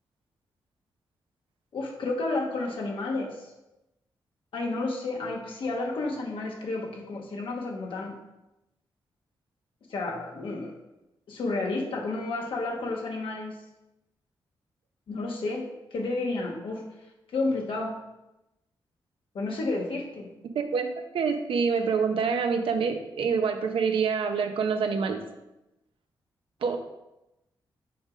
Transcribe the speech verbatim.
Uf, creo que hablar con los animales. Ay, no lo sé. Ay, sí, hablar con los animales creo, porque como sería una cosa como tan, o sea, mm, surrealista. ¿Cómo vas a hablar con los animales? No lo sé. ¿Qué te dirían? Uf, qué complicado. Pues no sé qué decirte. Te cuento que si me preguntaran a mí también, igual preferiría hablar con los animales. Po-